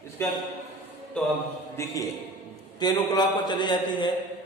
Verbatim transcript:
इसका तो अब देखिए टेन ओ क्लॉक पर चली जाती है